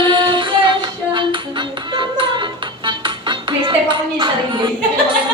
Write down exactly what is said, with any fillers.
May step ako niya sa sarili.